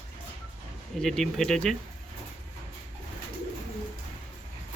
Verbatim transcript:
এই যে ডিম ফেটেছে।